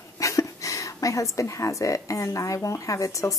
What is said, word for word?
My husband has it, and I won't have it till